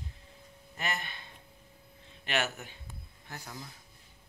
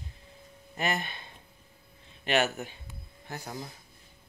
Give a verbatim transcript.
eh ya tuh, sama